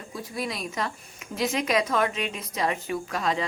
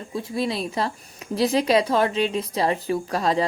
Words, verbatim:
कुछ भी नहीं था, जिसे कैथोड रे डिस्चार्ज ट्यूब कहा जाता है।